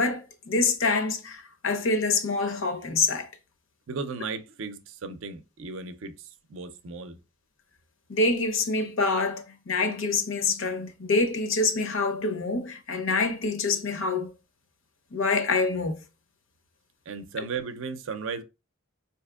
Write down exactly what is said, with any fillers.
But these times I feel a small hope inside. Because the night fixed something, even if it was small. Day gives me path, night gives me strength. Day teaches me how to move, and night teaches me how why I move. And somewhere between sunrise